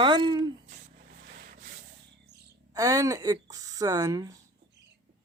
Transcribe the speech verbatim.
an action